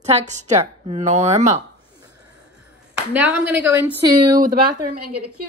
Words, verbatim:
texture, normal. Now I'm going to go into the bathroom and get a cute